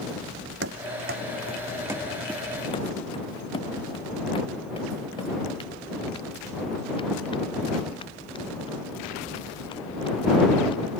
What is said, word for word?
(no speech)